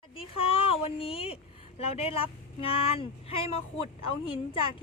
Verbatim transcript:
สวัสดีค่ะวันนี้เราได้รับงานให้มาขุดเอาหินจาก